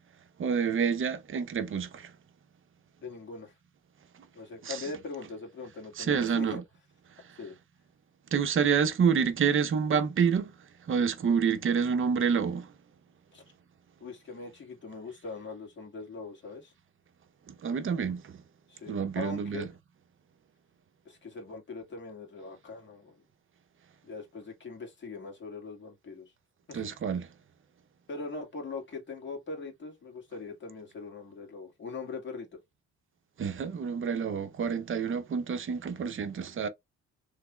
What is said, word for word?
o de Bella en Crepúsculo? De ninguna. No sé, cambie de pregunta, esa pregunta no Sí, tengo esa no. respuesta. Sí. ¿Te gustaría descubrir que eres un vampiro o descubrir que eres un hombre lobo? Uy, es que a mí de chiquito me gustaban más los hombres lobos, ¿sabes? A mí también. Los Sí. vampiros no me... Aunque es que ser vampiro también es re bacano, güey. Ya después de que investigué más sobre los vampiros. Entonces, ¿cuál? Pero no, por lo que tengo perritos, me gustaría también ser un hombre lobo. Un hombre perrito. Un hombre lobo, cuarenta y uno punto cinco por ciento está